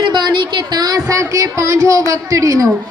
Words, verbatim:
महिरबानी के तव्हां असांखे पंहिंजो वक़्तु ॾिनो।